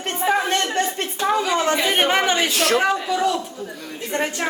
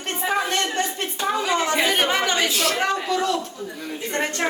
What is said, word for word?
Безпідставно Василь Іванович поклав коробку із речами.